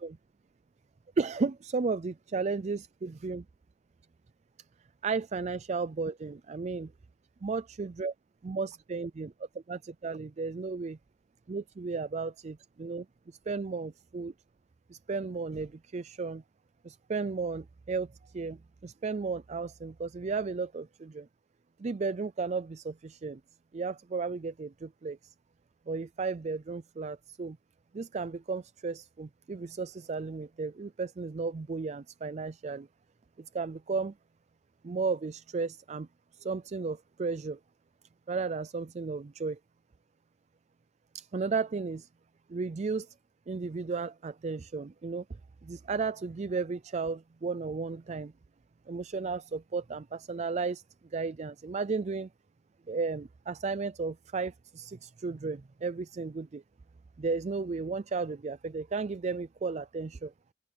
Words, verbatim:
So some of the challenges could be high financial burden. I mean, more children, more spending automatically. There's no way, no two way about it. You know, we spend more on food, we spend more on education, we spend more on healthcare, we spend more on housing. Because if you have a lot of children, three bedroom cannot be sufficient. You have to probably get a duplex or a five bedroom flat. So this can become stressful if resources are limited. If the person is not buoyant financially, it can become more of a stress and something of pressure rather than something of joy. Another thing is reduced individual attention. You know, it is harder to give every child one-on-one time, emotional support and personalized guidance. Imagine doing um assignment of five to six children every single day. There is no way one child will be affected. You can't give them equal attention.